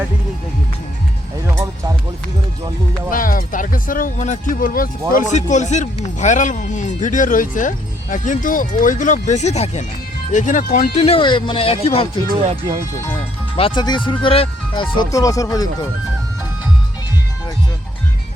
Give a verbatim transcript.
এইরকম চার কলসি করে জল নিয়ে যাওয়া না তারকেশ্বরেও মানে কি বলবো কলসি কলসির ভাইরাল ভিডিও রয়েছে কিন্তু ওইগুলো বেশি থাকে না এখানে কন্টিনিউ মানে একই ভাব চলছে একই হয়েছে হ্যাঁ বাচ্চা থেকে শুরু করে সত্তর বছর পর্যন্ত